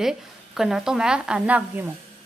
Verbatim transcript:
Kena to ma nag gi mo.